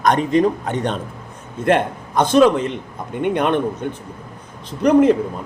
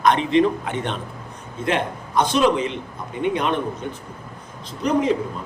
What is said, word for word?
அரிதினும் அரிதானது. இதை அசுரமயில் அப்படின்னு ஞான நூல்கள் சொல்லுது. சுப்பிரமணிய பெருமான்